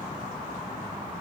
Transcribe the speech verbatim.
(no speech)